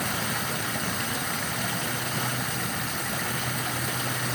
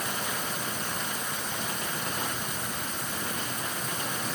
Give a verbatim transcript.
(no speech)